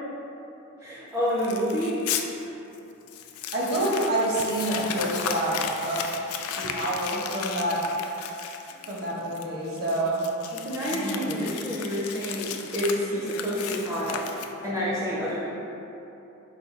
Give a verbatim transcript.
Oh, the movie? I feel like I've seen a picture of the albums from that from that movie, so it's a nice movie. You're saying it's supposed to be hot, and now you're saying other